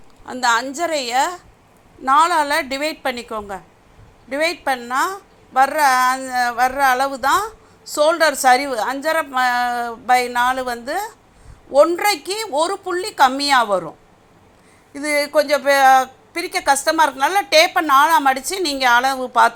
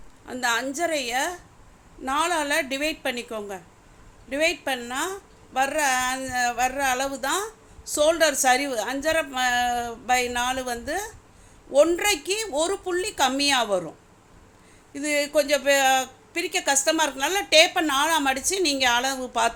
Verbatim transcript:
அந்த அஞ்சரையை நாலால் டிவைட் பண்ணிக்கோங்க. டிவைட் பண்ணால் வர்ற வர்ற அளவு தான் ஷோல்டர் சரிவு. அஞ்சரை பை நாலு வந்து ஒன்றைக்கு ஒரு புள்ளி கம்மியாக வரும். இது கொஞ்சம் பிரிக்க கஷ்டமாக இருக்கனால டேப்பை நாலாக மடித்து நீங்கள் அளவு பார்த்து